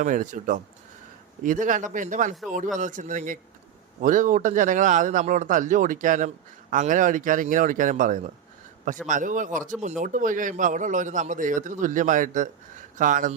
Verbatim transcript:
മേടിച്ചു കേട്ടോ. ഇത് കണ്ടപ്പോൾ എൻ്റെ മനസ്സിൽ ഓടി വന്നു വെച്ചിട്ടുണ്ടെങ്കിൽ ഒരു കൂട്ടം ജനങ്ങൾ ആദ്യം നമ്മളിവിടെ തല്ലി ഓടിക്കാനും അങ്ങനെ ഓടിക്കാനും ഇങ്ങനെ ഓടിക്കാനും പറയുന്നത്. പക്ഷെ മരം കുറച്ച് മുന്നോട്ട് പോയി കഴിയുമ്പോൾ അവിടെ ഉള്ളവർ നമ്മൾ ദൈവത്തിന് തുല്യമായിട്ട് കാണുന്നു.